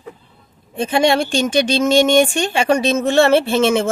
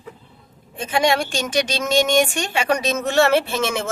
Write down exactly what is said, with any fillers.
এখানে আমি তিনটে ডিম নিয়ে নিয়েছি। এখন ডিমগুলো আমি ভেঙে নেব।